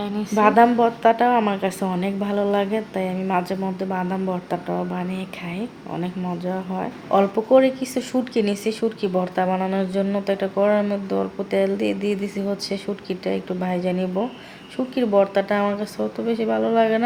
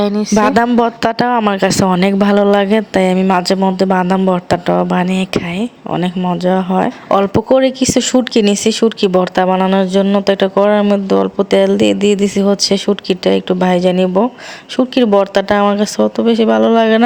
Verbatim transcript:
বাদাম ভর্তাটাও আমার কাছে অনেক ভালো লাগে, তাই আমি মাঝে মধ্যে বাদাম ভর্তাটাও বানিয়ে খাই, অনেক মজা হয়। অল্প করে কিছু শুটকি নিছি শুটকি ভর্তা বানানোর জন্য, তো এটা করার মধ্যে অল্প তেল দিয়ে দিয়ে দিছি হচ্ছে শুটকিটা একটু ভাইজা নিব। শুটকির ভর্তাটা আমার কাছে অত বেশি ভালো লাগে না।